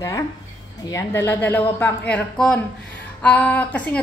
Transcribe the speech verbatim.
Ayan, dala-dalawa pa ang aircon. Uh, kasi nga